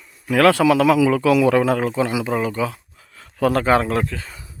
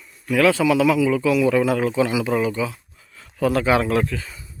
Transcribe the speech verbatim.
நிலம் சம்மந்தமாக உங்களுக்கோ உங்கள் உறவினர்களுக்கோ நண்பர்களுக்கோ சொந்தக்காரங்களுக்கு